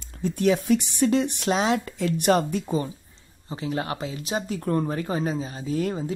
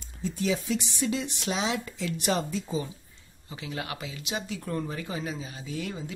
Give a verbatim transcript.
with a fixed slant edge of the cone. ஓகேங்களா? அப்போ edge of the cone வரைக்கும் என்னங்க அதே வந்து